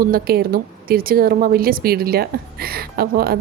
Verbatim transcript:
ഒന്നൊക്കെ ആയിരുന്നു. തിരിച്ചു കയറുമ്പോൾ വലിയ സ്പീഡില്ല. അപ്പോൾ അത്